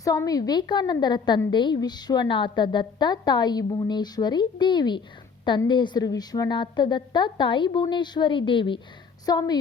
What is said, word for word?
ಸ್ವಾಮಿ ವಿವೇಕಾನಂದರ ತಂದೆ ವಿಶ್ವನಾಥ ದತ್ತ, ತಾಯಿ ಭುವನೇಶ್ವರಿ ದೇವಿ. ತಂದೆ ಹೆಸರು ವಿಶ್ವನಾಥ ದತ್ತ, ತಾಯಿ ಭುವನೇಶ್ವರಿ ದೇವಿ. ಸ್ವಾಮಿ